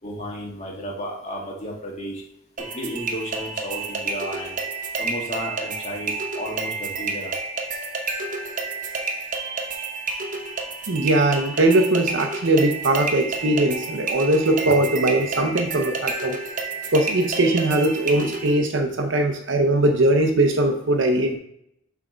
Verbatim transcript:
poha in Hyderabad, uh, Madhya Pradesh, idli in dosa in South India, and samosa and chai almost everywhere. Yeah, railway food is actually a big part of the experience. And I always look forward to buying something from the platform because each station has its own taste, and sometimes I remember journeys based on the food I ate.